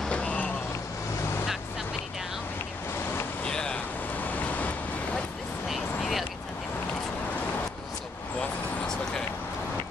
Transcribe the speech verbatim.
Oh. Knock somebody down with you. Yeah. What's this place? Maybe I'll get something from this. It's a waffle. That's okay.